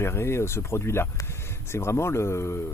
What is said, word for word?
gérer ce produit-là. C'est vraiment le,